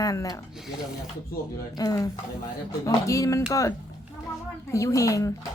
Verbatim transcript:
นั่นแล้วเมื่อกี้มันก็หิวแหง